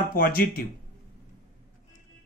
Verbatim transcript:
positive.